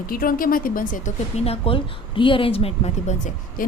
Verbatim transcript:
Ketone કેમાંથી બનશે? તો કે પિનાકોલ રીઅરેન્જમેન્ટમાંથી બનશે.